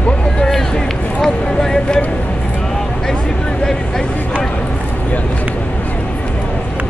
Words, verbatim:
One with their A C. All three right here, baby. A C three, baby. A C three. Yeah, this is